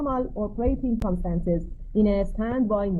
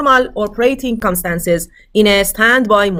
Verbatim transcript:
normal operating circumstances in a standby